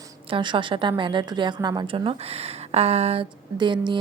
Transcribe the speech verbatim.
কারণ শসাটা ম্যান্ডেটরি এখন আমার জন্য। দেন নিয়ে